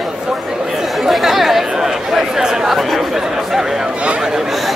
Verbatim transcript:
Like, all right.